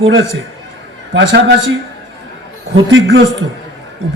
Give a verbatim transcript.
করেছে, পাশাপাশি ক্ষতিগ্রস্ত